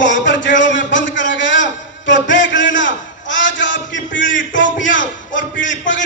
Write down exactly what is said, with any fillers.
वहां पर जेलों में बंद करा गया, तो देख लेना आज आपकी पीली टोपियां और पीली पगड़ी